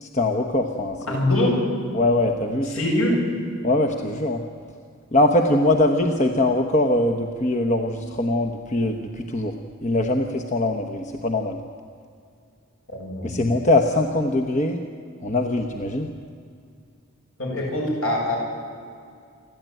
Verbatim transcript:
C'était un record. Enfin, Ah c'est- bon? ouais, ouais, t'as vu? Sérieux? Ouais, ouais, je te jure, hein. Là, en fait, le mois d'avril, ça a été un record euh, depuis euh, l'enregistrement, depuis, euh, depuis toujours. Il n'a jamais fait ce temps-là en avril, c'est pas normal. Mais c'est monté à cinquante degrés en avril, t'imagines? Donc écoute, à, à-